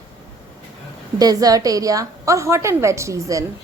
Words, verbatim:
desert area or hot and wet region.